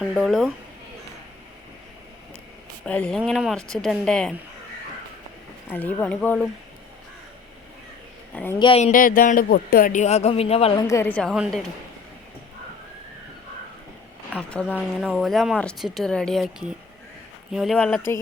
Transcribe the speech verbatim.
കണ്ടോളൂ. എല്ലാം ഇങ്ങനെ മറിച്ചിട്ടുണ്ടേ, അല്ലെങ്കിൽ പണി പോളും. അല്ലെങ്കിൽ അതിൻ്റെ ഇതാണ്ട് പൊട്ടും അടിഭാഗം, പിന്നെ വെള്ളം കയറി ചാവേണ്ടി വരും. അപ്പോൾ അങ്ങനെ ഓല മറിച്ചിട്ട് റെഡിയാക്കി. ഇനി ഓല വെള്ളത്തേക്ക്